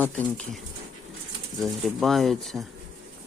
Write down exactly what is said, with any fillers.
Матенькі загрібаються.